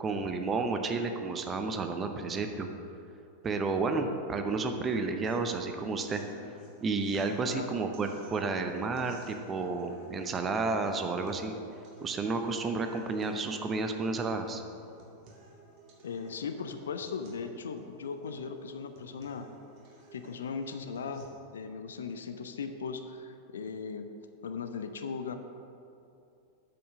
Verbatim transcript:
con limón o chile, como estábamos hablando al principio. Pero bueno, algunos son privilegiados, así como usted. Y algo así como fuer- fuera del mar, tipo ensaladas o algo así. ¿Usted no acostumbra a acompañar sus comidas con ensaladas? Eh, sí, por supuesto. De hecho, yo considero que soy una persona que consume mucha ensalada. Eh, me gustan distintos tipos, eh, algunas de lechuga,